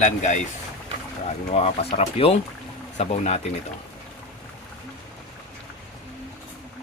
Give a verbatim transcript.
Dan guys, grabe makakapasarap yung sabaw natin ito.